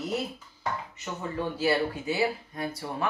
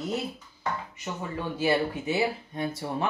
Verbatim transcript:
شوفوا اللون ديالو كي داير ها نتوما